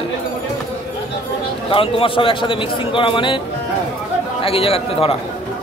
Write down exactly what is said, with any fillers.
কারণ তোমার সব একসাথে মিক্সিং করা মানে একই জায়গাতে ধরা।